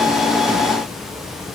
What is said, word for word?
(no speech)